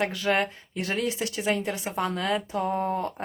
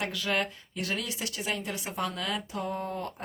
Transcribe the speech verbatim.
Także jeżeli jesteście zainteresowane, to